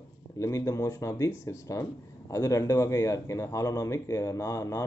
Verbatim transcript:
limit the motion of the system. அது ரெண்டு வகையா இருக்கு. ஹாலோனாமிக் நான்